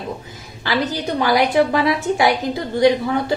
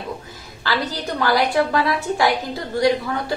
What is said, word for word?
আমি যেহেতু মালাই চপ বানাচ্ছি তাই কিন্তু দুধের ঘনত্ব